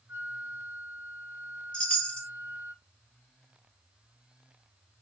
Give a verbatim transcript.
(no speech)